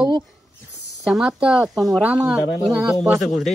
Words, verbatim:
Samata panorama